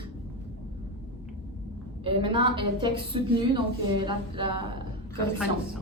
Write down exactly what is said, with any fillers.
Euh, maintenant, euh, texte soutenu, donc euh, la, la correction.